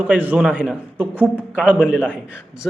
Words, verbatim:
जो काही झोन आहे ना तो खूप काळ बनलेला आहे.